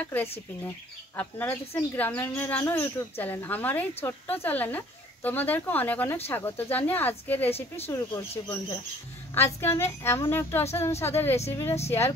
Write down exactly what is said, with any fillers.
এক রেসিপি নিয়ে। আপনারা দেখছেন গ্রামের মেয়ে রানু ইউটিউব চ্যানেল। আমার এই ছোট্ট চ্যানেলে তোমাদেরকে অনেক অনেক স্বাগত জানিয়ে আজকের রেসিপি শুরু করছি বন্ধুরা। আজকে আমি এমন একটা অসাধারণ স্বাদের রেসিপিটা শেয়ার